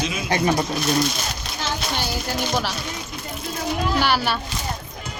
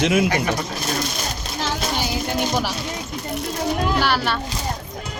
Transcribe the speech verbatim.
Genuine বলছো? না এটা নিব না। না না